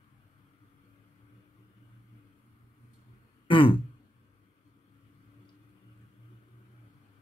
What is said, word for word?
(no speech)